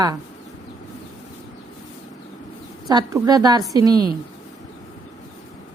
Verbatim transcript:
চার টুকরা দারচিনি,